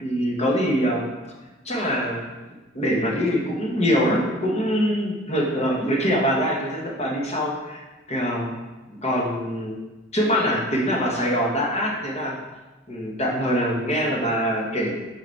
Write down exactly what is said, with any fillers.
Thì tớ thì ờ, chắc là để mà đi thì cũng nhiều lắm, cũng thời ờ, với khi nào bà ra thì tớ sẽ dẫn bà đi sau. Ờ, còn trước mắt là tính là vào Sài Gòn đã, thế là ừ, tạm thời là nghe là bà kể